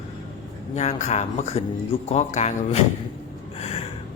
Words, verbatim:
ย่างขามมาขึ้นยุคเกาะกลางกัน